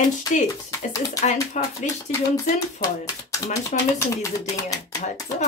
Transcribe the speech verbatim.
entsteht. Es ist einfach wichtig und sinnvoll. Und manchmal müssen diese Dinge halt sein.